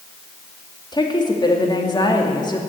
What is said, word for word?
Turkey's a bit of an anxiety, so